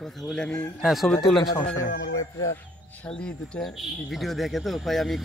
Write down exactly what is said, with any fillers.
কথা বলে আমি হ্যাঁ ছবি তুলেন সমস্যা নেই আমার ওয়াইফরা শালি দুটো ভিডিও দেখে তো তাই আমি